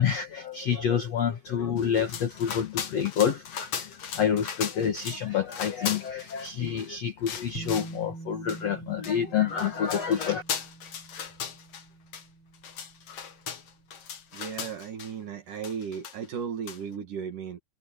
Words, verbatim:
he just want to leave the football to play golf. I respect the decision, but I think he he could be show more for the Real Madrid and, and for the football. Yeah, I mean, I, I I totally agree with you. I mean,